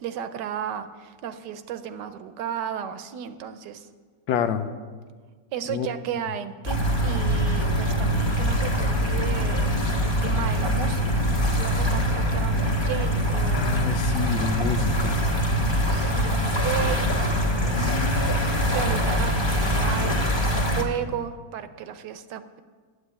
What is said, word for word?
les agrada las fiestas de madrugada o así, entonces Claro. eso Uh, ya queda en ti y pues también que no se te olvide el tema de la música, si vas a cantar que vas a D J Ay, o sí, la música. hacer un D J o realizar actividades, algún juego para que la fiesta